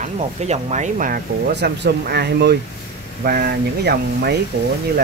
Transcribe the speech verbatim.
Một cái dòng máy mà của Samsung A hai mươi và những cái dòng máy của như là